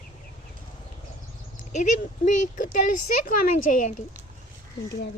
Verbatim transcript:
ఇది మీకు తెలిస్తే కామెంట్ చేయండి.